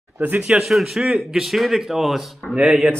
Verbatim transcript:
Das sieht hier schön schön geschädigt aus. Nee, jetzt